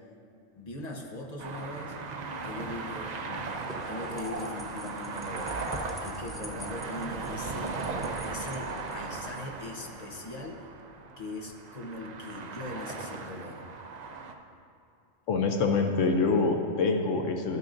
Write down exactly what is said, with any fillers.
Vi unas fotos una vez que yo dije, tengo que ir definitivamente a que probar ese, ese paisaje especial que es como el que yo necesito ver. Honestamente, yo tengo ese